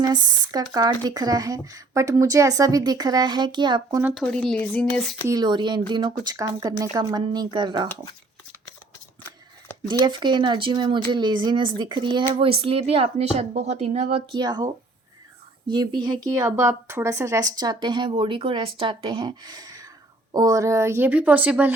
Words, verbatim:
Laziness का card दिख रहा है, बट मुझे ऐसा भी दिख रहा है कि आपको ना थोड़ी लेज़ीनेस फील हो रही है, इन दिनों कुछ काम करने का मन नहीं कर रहा हो। डीएफ के एनर्जी में मुझे लेज़ीनेस दिख रही है, वो इसलिए भी आपने शायद बहुत इनर वर्क किया हो, ये भी है कि अब आप थोड़ा सा रेस्ट चाहते हैं, बॉडी को रेस्ट चाहते हैं, और ये भी पॉसिबल